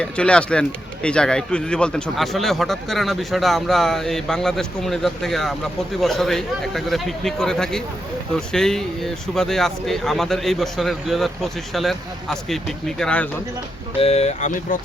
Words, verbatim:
চলে আসলেন এই জায়গায়, একটু যদি বলতেন। আসলে হঠাৎ করে না বিষয়টা, আমরা এই বাংলাদেশ কমিউনিটির থেকে আমরা প্রতি বছরেই একটা করে পিকনিক করে থাকি। তো সেই সুবাদে আজকে আমাদের এই বছরের দুই হাজার পঁচিশ সালের আজকে এই পিকনিকের আয়োজন। আমি